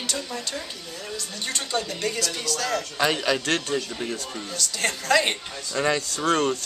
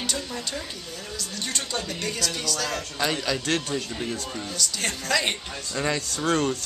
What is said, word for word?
You took my turkey, man. It was you took like the biggest piece there. I I did take the biggest piece. That's damn right. And I threw